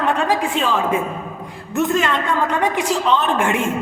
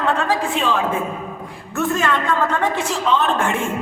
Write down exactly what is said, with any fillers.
मतलब है किसी और दिन, दूसरी आंख का मतलब है किसी और घड़ी।